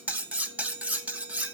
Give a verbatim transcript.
(no speech)